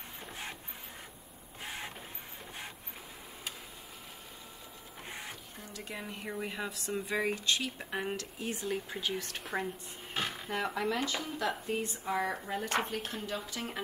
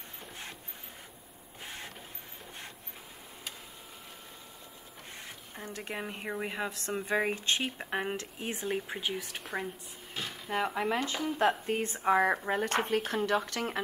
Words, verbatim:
And again, here we have some very cheap and easily produced prints. Now, I mentioned that these are relatively conducting and